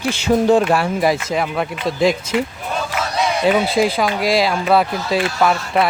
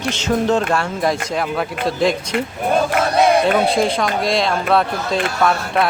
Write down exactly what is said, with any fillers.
কি সুন্দর গান গাইছে আমরা কিন্তু দেখছি এবং সেই সঙ্গে আমরা কিন্তু এই পার্কটা